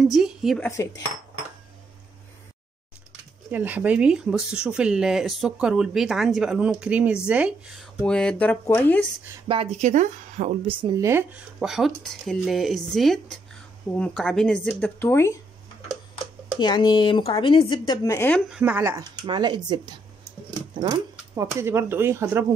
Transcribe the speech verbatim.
عندي يبقى فاتح. يلا حبايبي بصوا شوف السكر والبيض عندي بقى لونه كريمي ازاي واتضرب كويس. بعد كده هقول بسم الله واحط الزيت ومكعبين الزبده بتوعي، يعني مكعبين الزبده بمقام معلقه معلقه زبده، تمام. وابتدي برضو ايه هضربهم